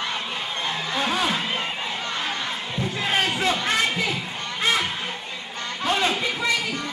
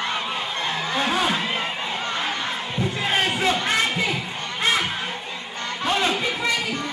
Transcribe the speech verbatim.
Uh-huh. Put your hands up.